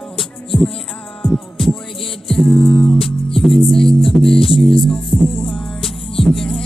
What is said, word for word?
You ain't out, boy, get down. You can take the bitch, you just gon' fool her. You can